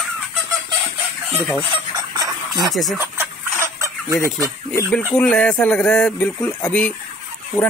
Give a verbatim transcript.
दिखाओ नीचे से, ये देखिए ये बिल्कुल ऐसा लग रहा है बिल्कुल अभी पूरा